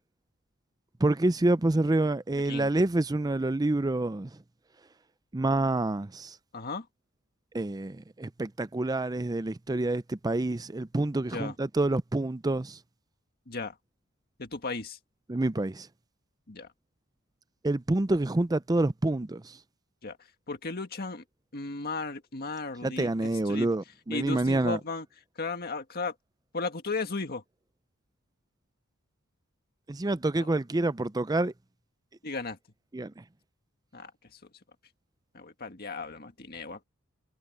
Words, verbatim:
¿Por qué Ciudad Pasa Arriba? El Sí. Aleph es uno de los libros más Ajá. eh, espectaculares de la historia de este país. El punto que Ya. junta todos los puntos Ya. De tu país. de mi país. Ya. El punto que junta todos los puntos. Ya. ¿Por qué luchan Mar Ya te Marley gané, Strip boludo. y Vení Dustin mañana. Hoffman clarame- ah, cla- por la custodia de su hijo? Encima toqué cualquiera por tocar Y ganaste. y gané. Ah, qué sucio, papi. Me voy para el diablo, Martínez.